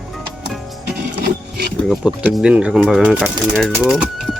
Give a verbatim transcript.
প্রত্যেক দিন এরকমভাবে আমি কাটে নিয়ে আসবো।